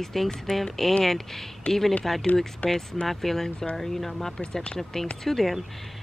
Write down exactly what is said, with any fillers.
these things to them, and even if I do express my feelings or, you know, my perception of things to them,